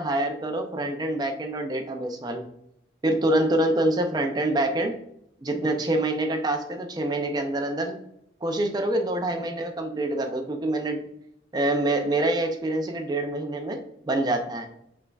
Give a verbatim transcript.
Higher करो front end back and और database वाले, फिर तुरंत तुरंत उनसे फ्रंट एंड बैक एंड जितने छह महीने का टास्क है तो छह महीने के अंदर अंदर कोशिश करोगे दो ढाई महीने में कंप्लीट कर दो, क्योंकि मैंने ए, मे, मेरा ये एक्सपीरियंस है कि डेढ़ महीने में बन जाता है।